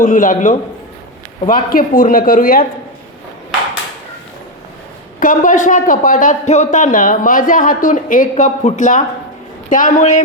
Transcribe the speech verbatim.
बोलू लागलो. वाक्य पूर्ण करूयात. कपबशा कपाटात ठेवताना माझ्या हातून एक कप फुटला, त्यामुळे